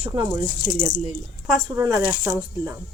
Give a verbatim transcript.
শুকনো মরিচ ছিঁড়িয়ে দিলে পাঁচ ফোড়ন আর এক চামচ দিলাম।